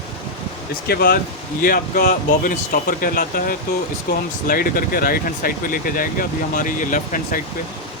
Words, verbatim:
इसके बाद ये आपका बॉबिन स्टॉपर कहलाता है, तो इसको हम स्लाइड करके राइट हैंड साइड पे लेके जाएंगे। अभी हमारी ये लेफ़्ट हैंड साइड पे है।